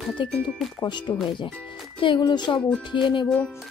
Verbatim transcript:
উঠাতে কিন্তু খুব কষ্ট হয়ে যায়। তো এগুলো সব উঠিয়ে নেব।